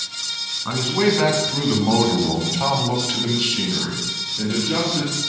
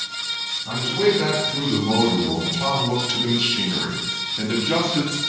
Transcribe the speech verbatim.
On his way back through the motor room, Tom looked to the machinery and adjusted